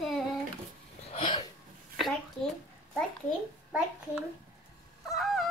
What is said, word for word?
Biking, biking, biking.